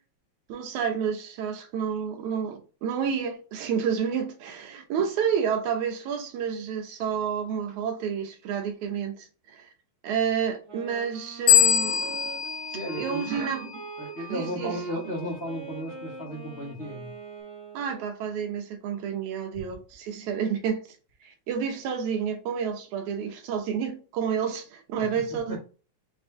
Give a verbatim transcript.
Não sei, mas acho que não, não, não ia, simplesmente. Não sei, ou talvez fosse, mas eh, só uma volta e esporadicamente. Ah, mas hum, É eu diferente. ginásio. Eles Diz, não falam, diz. eles não falam connosco, mas fazem companhia. Ai, pá, fazer imensa companhia ao Diogo, sinceramente. Eu vivo sozinha com eles, pronto, eu vivo sozinha com eles, não é bem sozinha.